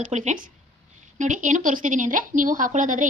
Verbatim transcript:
ಕಲ್ತ್ಕೊಳ್ಳಿ friends. ನೋಡಿ ಏನಕ್ಕೆ ತೋರಿಸ್ತಿದ್ದೀನಿ ಅಂದರೆ, ನೀವು ಹಾಕೊಳ್ಳೋದಾದರೆ